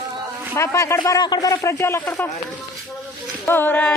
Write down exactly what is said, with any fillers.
ಬಾಪ ಆ ಕಡೆ ಬರೋ ಆ ಕಡೆ ಬರೋ ಪ್ರಜ್ವಲ್ ಆ ಕಡೆ ಬಾ.